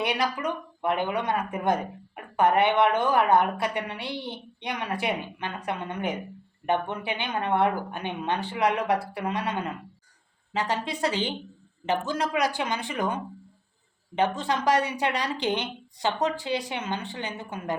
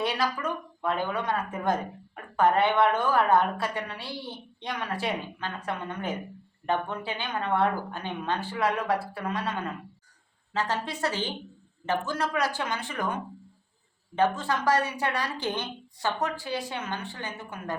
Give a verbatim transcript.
లేనప్పుడు వాడెవడో మనకు తెలియదు. వాడు పరాయివాడు, వాడు అడకతనని ఏమన్నా చేయని మనకు సంబంధం లేదు. డబ్బు ఉంటేనే మన వాడు అనే మనుషులలో బతుకుతున్నామన్న మనం. నాకు అనిపిస్తుంది డబ్బు ఉన్నప్పుడు వచ్చే మనుషులు డబ్బు సంపాదించడానికి సపోర్ట్ చేసే మనుషులు ఎందుకు ఉండరు.